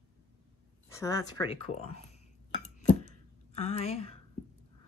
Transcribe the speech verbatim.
So that's pretty cool. I